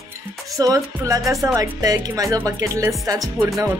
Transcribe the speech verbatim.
सो तुला कसं वाटतंय की माझं बकेट लिस्ट आज पूर्ण होत